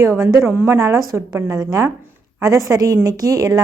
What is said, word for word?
வந்து ரொம்ப நாளாக ஷூட் பண்ணதுங்க. அதை சரி இன்றைக்கி எல்லா